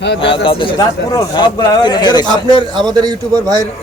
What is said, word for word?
আপনার আমাদের ইউটিউবার ভাইয়ের